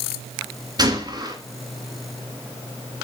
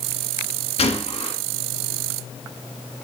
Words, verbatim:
(no speech)